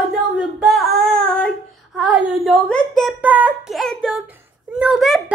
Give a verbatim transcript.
No me bye. I don't know if they're back and no me